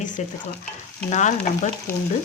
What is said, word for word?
சேர்த்துக்கலாம். நாலு நம்பர் பூண்டு